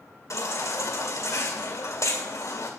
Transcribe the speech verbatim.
(no speech)